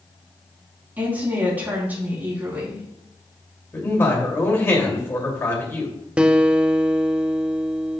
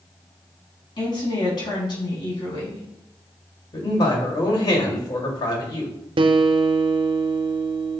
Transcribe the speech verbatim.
Ántonia turned to me eagerly. Written by her own hand for her private use.